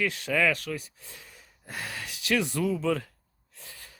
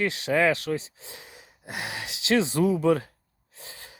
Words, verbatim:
чи ще щось, чи зубр.